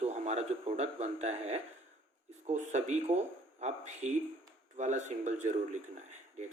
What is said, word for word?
तो हमारा जो प्रोडक्ट बनता है इसको सभी को आप हीट वाला सिंबल ज़रूर लिखना है।